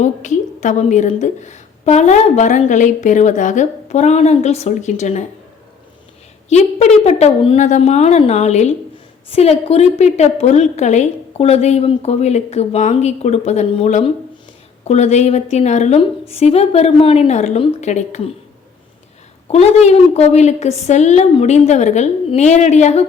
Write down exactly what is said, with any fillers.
நோக்கி தவம் இருந்து பல வரங்களை பெறுவதாக புராணங்கள் சொல்கின்றன. இப்படிப்பட்ட உன்னதமான நாளில் சில குறிப்பிட்ட பொருட்களை குலதெய்வம் கோவிலுக்கு வாங்கி கொடுப்பதன் மூலம் குலதெய்வத்தின் அருளும் சிவபெருமானின் அருளும் கிடைக்கும். குலதெய்வம் கோவிலுக்கு செல்ல முடிந்தவர்கள் நேரடியாக